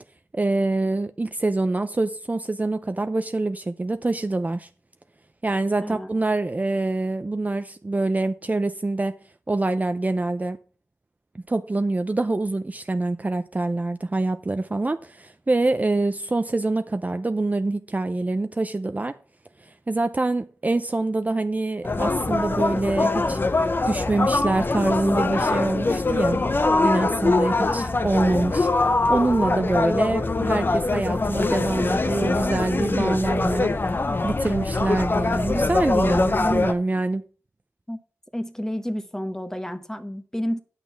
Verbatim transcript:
Ee, ilk sezondan son, son sezona kadar başarılı bir şekilde taşıdılar. Yani zaten Aha. bunlar e, bunlar böyle çevresinde olaylar genelde toplanıyordu. Daha uzun işlenen karakterlerdi hayatları falan. Ve e, son sezona kadar da bunların hikayelerini taşıdılar. E zaten en sonda da hani aslında böyle hiç düşmemişler tarzında bir şey olmuştu ya. En aslında hiç olmamış. Onunla da böyle herkes hayatına devam ediyor. Güzel bir bağlarla bitirmişlerdi. Güzeldi ya. Bilmiyorum yani. Etkileyici bir sondu o da. Yani tam benim